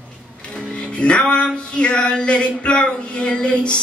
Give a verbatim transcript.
And now I'm here, let it blow, yeah, let it